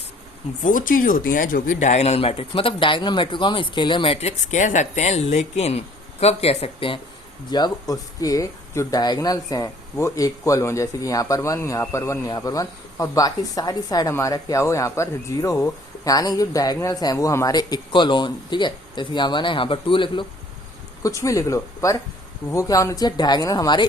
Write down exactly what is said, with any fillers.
वो चीज़ होती हैं जो कि डायगोनल मैट्रिक्स, मतलब डायगोनल मैट्रिक्स को हम स्केलर मैट्रिक्स कह सकते हैं, लेकिन कब कह सकते हैं, जब उसके जो डायगोनल्स हैं वो इक्वल हों, जैसे कि यहाँ पर वन, यहाँ पर वन, यहाँ पर वन, और बाकी सारी साइड हमारा क्या हो, यहाँ पर जीरो हो, यानी जो डायगोनल्स हैं वो हमारे इक्वल हों। ठीक है, जैसे यहाँ वन है, यहाँ पर टू लिख लो, कुछ भी लिख लो, पर वो क्या होना चाहिए, डायगोनल हमारे